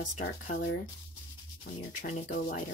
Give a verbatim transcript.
dark color when you're trying to go lighter.